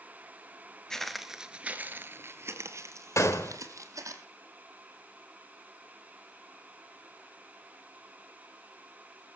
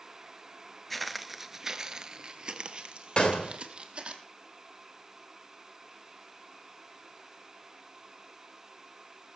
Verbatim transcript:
(no speech)